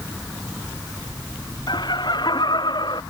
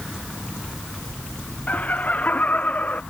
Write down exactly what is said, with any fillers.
(no speech)